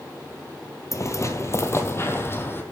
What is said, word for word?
(no speech)